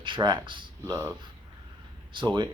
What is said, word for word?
attracts love. So it,